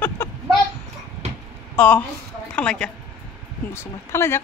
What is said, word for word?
Ờ, thằng này kìa. Ngủ xuống này, thằng này nhá.